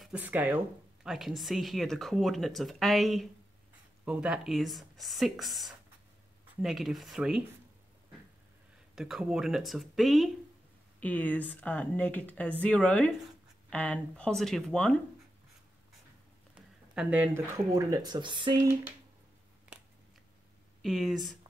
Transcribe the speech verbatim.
the scale, I can see here the coordinates of A, well that is six, negative three. The coordinates of B is uh, negative uh, zero and positive one. And then the coordinates of C is